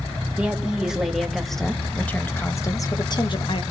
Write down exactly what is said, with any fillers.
Be at ease, Lady Augusta, returned Constance, with a tinge of irony.